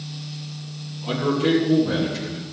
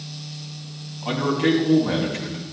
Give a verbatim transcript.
Under a capable management,